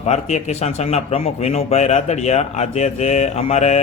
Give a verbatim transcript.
ભારતીય કિસાન સંઘના પ્રમુખ વિનુભાઈ રાદડિયા આજે જે અમારે